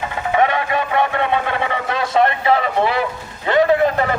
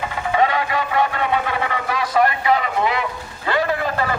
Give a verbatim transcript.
కరాక ప్రాంతం మొదలుపెట్టడంతో సాయంకాలము ఏడు గంటల